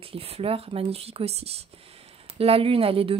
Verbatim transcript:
les fleurs magnifiques aussi. La lune, elle est de